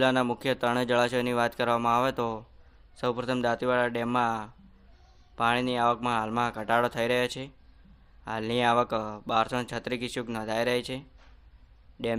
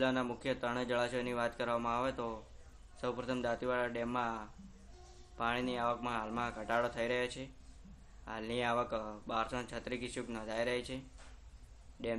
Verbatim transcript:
જિલ્લાના મુખ્ય ત્રણ જળાશયોની વાત કરવામાં આવે તો સૌપ્રથમ દાંતીવાડા ડેમમાં પાણીની આવકમાં હાલમાં ઘટાડો થઈ રહ્યો છે. હાલની આવક બારસો છત્રીસ ક્યુસેક નોંધાઈ રહી છે.